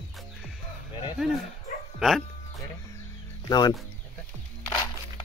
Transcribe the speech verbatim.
Beres. Nah. Beres. Naon?